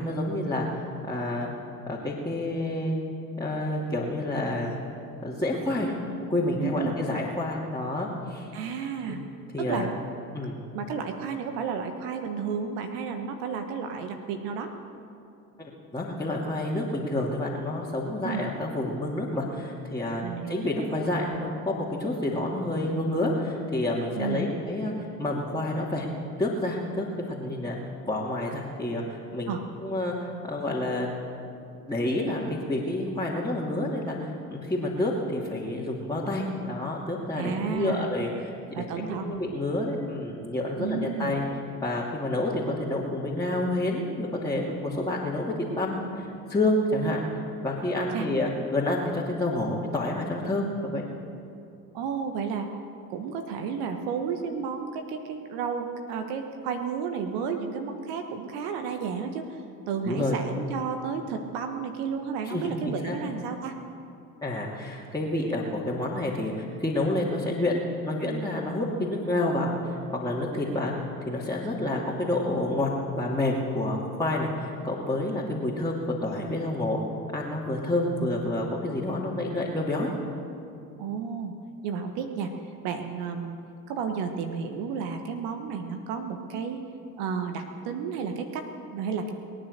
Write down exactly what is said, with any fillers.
Nó giống như là, à, ờ, cái cái, ơ, kiểu như là, ờ, rễ khoai, quê mình hay gọi là cái dải khoai, đó. À, Thì, tức là à ừm. mà cái loại khoai này có phải là loại khoai bình thường hông bạn? Hay là nó phải là cái loại đặc biệt nào đó? Ừm, nó là cái loại khoai nước bình thường thôi bạn, nó sống dại ở các vùng mương nước mà. Thì, à, chính vì nó khoai dại nó có một cái chút gì đó nó hơi ngứa ngứa, thì, à, mình sẽ lấy một cái, a, mầm khoai đó về, tước ra, tước cái phần nhìn, à, vỏ ngoài ra. Thì, à, mình Ờ. cũng, ơ, ơ, gọi là, để ý là vì vì cái khoai nó rất là ngứa nên là, ừm, khi mà tước thì phải dùng bao tay, đó, tước ra để tránh À, nhựa rồi phải để cẩn tránh thận. nó bị ngứa đấy. Ừm, nhựa nó rất là nhạy Ừm. tay, và khi mà nấu thì có thể nấu cùng với ngao, hến, rồi có thể một số bạn thì nấu với thịt băm, xương chẳng hạn. Và khi ăn Chà. thì, à, gần ăn thì cho thêm rau hổ với tỏi vào cho nó thơm, kiểu vậy. Ồ, vậy là cũng có thể là phối cái món cái cái cái rau, ờ, cái khoai ngứa này với những cái món khác cũng khá là đa dạng đó chứ, từ Đúng hải rồi. sản cho tới thịt băm này kia luôn hả bạn? Hông biết là cái Chính vị xác. nó ra làm sao ta? À, cái vị, à, của cái món này thì khi nấu lên nó sẽ nhuyễn, nó nhuyễn ra nó hút cái nước ngao vào, hoặc là nước thịt vào thì nó sẽ rất là có cái độ ngọt và mềm của khoai này, cộng với là cái mùi thơm của tỏi với rau ngổ, ăn nó vừa thơm vừa vừa có cái gì đó nó ngậy ngậy, béo béo ấy. Ồ, nhưng mà hổng biết nha, bạn, ờm, có bao giờ tìm hiểu là cái món này nó có một cái, ờ, đặc tính hay là cái cách hay là cái